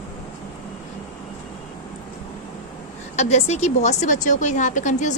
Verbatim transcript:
अब जैसे कि बहुत से बच्चों को यहाँ पे कंफ्यूज